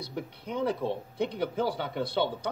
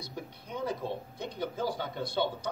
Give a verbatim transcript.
It's mechanical. Taking a pill is not going to solve the problem.